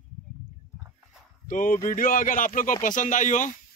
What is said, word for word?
तो वीडियो अगर आप लोग को पसंद आई हो